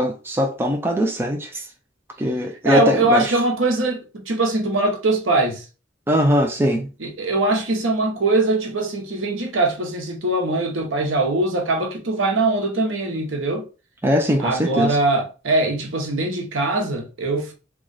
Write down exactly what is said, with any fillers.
Só toma um adoçante. Porque eu É, eu, até. eu acho que é Mas. uma coisa, tipo assim, tu mora com teus pais. Aham, sim. E eu acho que isso é uma coisa, tipo assim, que vem de casa. Tipo assim, se tua mãe ou teu pai já usa, acaba que tu vai na onda também ali, entendeu? É, sim, com certeza. Agora, é, e tipo assim, dentro de casa, eu.